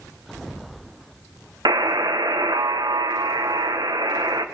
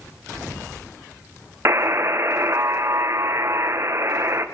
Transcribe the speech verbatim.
(no speech)